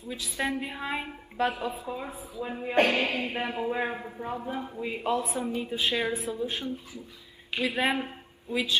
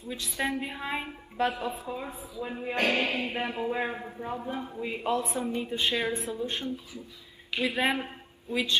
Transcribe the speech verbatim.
which stand behind, but of course, when we are making them aware of the problem, we also need to share a solution with them, which